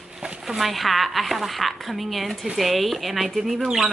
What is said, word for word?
for my hat. I have a hat coming in today and I didn't even want